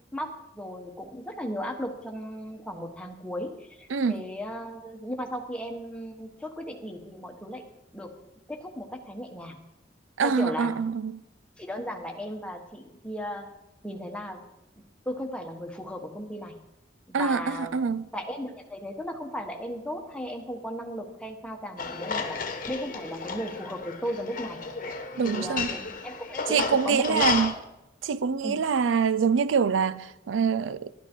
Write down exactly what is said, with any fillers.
móc rồi cũng rất là nhiều áp lực trong khoảng một tháng cuối. Ừm. Thế, ơ, nhưng mà sau khi em chốt quyết định nghỉ thì mọi thứ lại được kết thúc một cách khá nhẹ nhàng. Ờ, Theo kiểu ờ, là ờ. chỉ đơn giản là em và chị kia nhìn thấy là tôi không phải là người phù hợp ở công ty này, Ờ, ờ, và ờ. và em được nhận thấy thế, tức là không phải là em dốt hay em không có năng lực hay sao cả, mà chỉ đơn giản là đây không phải là cái người phù hợp với tôi vào lúc này. Đúng Thì, ờ, rồi. em cũng đã cố Chị gắng để cũng có một nghĩ cái lịch là chị cũng nghĩ ừm. là giống như kiểu là, ờ